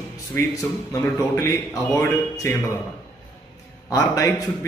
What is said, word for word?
സ്വീറ്റ്സും നമ്മൾ totally avoid ചെയ്യേണ്ടതാണ്. Our diet should be